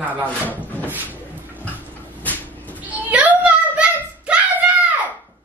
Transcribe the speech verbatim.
Na, lalka.